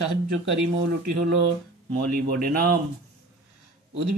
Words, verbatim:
সাহায্যকারী মৌলটি হলো মলিবডেনাম।